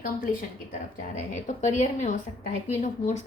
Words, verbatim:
Completion की तरफ जा रहे हैं। तो करियर में हो सकता है क्वीन ऑफ मोड्स